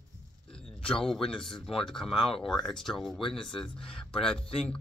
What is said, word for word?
Jehovah's Witnesses wanted to come out, or ex-Jehovah's Witnesses, but I think